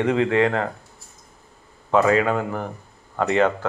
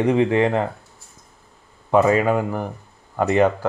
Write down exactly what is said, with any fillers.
ഏത് വിധേന പറയണമെന്ന് അറിയാത്ത